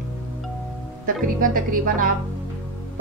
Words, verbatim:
तकरीबन तकरीबन आप